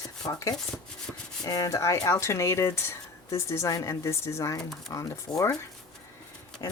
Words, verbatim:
pocket, and I alternated this design and this design on the floor. And